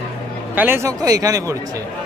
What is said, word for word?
কালিয়াচক তো এখানে পড়ছে।